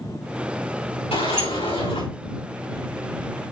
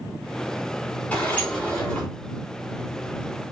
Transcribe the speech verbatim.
(no speech)